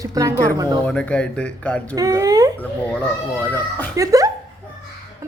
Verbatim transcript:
മോനൊക്കെ ആയിട്ട് കാണിച്ചു കൊടുക്കാം മോളോ മോനോ